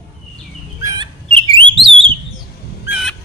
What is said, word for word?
(no speech)